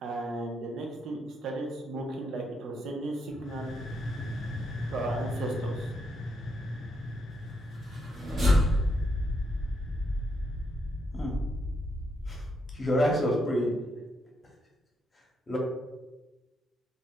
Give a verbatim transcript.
And the next thing, it started smoking like it was sending signal to our ancestors. Your eyes was praying. Lord,